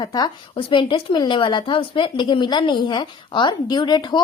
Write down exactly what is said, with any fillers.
था, उसमें इंटरेस्ट मिलने वाला था उसमें, लेकिन मिला नहीं है और ड्यू डेट हो